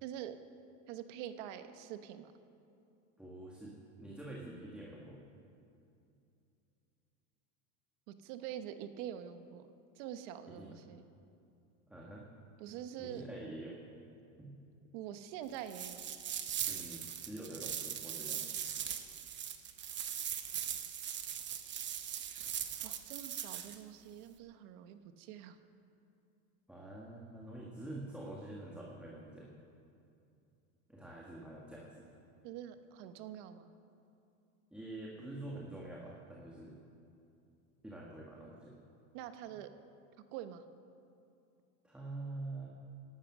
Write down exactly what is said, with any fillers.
就是它是佩戴饰品吗？不是，你这辈子一定有用过。我这辈子一定有用过这么小的一定有。东西，嗯哼，不是你现在是也有。我现在也有。嗯，只有这个东西，我觉得。哇，这么小的东西，那不是很容易不见啊？蛮蛮容易，只是这种东西很少人会看见，因为它还是蛮有价值的。真的很重要吗？也不是说很重要啊，但就是一般人不会把它弄不见。那它的它贵吗？它